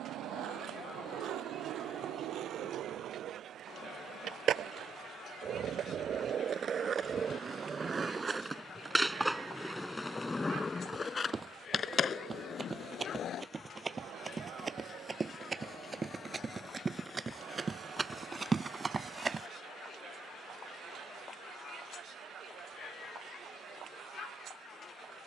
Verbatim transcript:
(no speech)